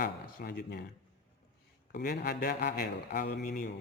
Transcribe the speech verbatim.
Selanjutnya. Kemudian ada A L, aluminium.